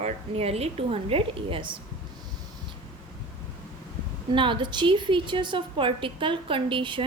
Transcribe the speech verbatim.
or nearly two hundred years. Now the chief features of political condition